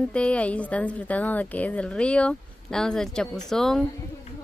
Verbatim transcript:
Ahí se están disfrutando de que es el río, dándose el chapuzón.